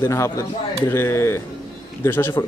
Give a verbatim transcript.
They don't have the, the, the resources for